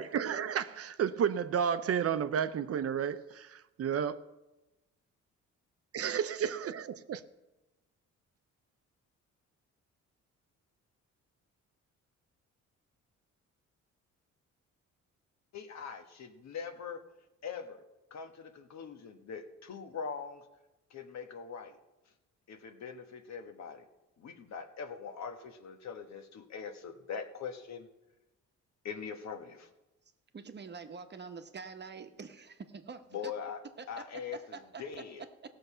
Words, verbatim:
It's putting a dog's head on the vacuum cleaner, right? Yeah. A I should never, ever come to the conclusion that two wrongs can make a right if it benefits everybody. We do not ever want artificial intelligence to answer that question in the affirmative. What you mean, like walking on the skylight? Boy, I, I ass is dead.